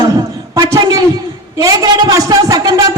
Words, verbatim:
പക്ഷെങ്കിൽ A grade first second